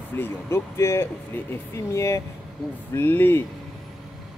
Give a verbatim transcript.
Vous voulez un docteur, vous voulez infirmière, vous voulez